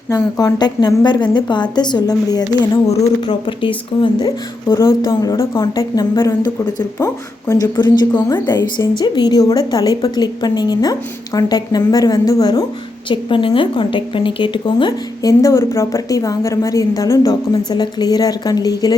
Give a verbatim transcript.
நாங்கள் contact number வந்து பார்த்து சொல்ல முடியாது. ஏன்னா ஒரு ஒரு ப்ராப்பர்ட்டிஸ்க்கும் வந்து ஒரு ஒருத்தவங்களோட காண்டாக்ட் நம்பர் வந்து கொடுத்துருப்போம். கொஞ்சம் புரிஞ்சுக்கோங்க தயவு செஞ்சு. வீடியோவோட தலைப்பை கிளிக் பண்ணிங்கன்னா காண்டாக்ட் நம்பர் வந்து வரும். செக் பண்ணுங்கள், காண்டாக்ட் பண்ணி கேட்டுக்கோங்க. எந்த ஒரு ப்ராப்பர்ட்டி வாங்குற மாதிரி இருந்தாலும் டாக்குமெண்ட்ஸ் எல்லாம் கிளியராக இருக்கான்னு லீகலாக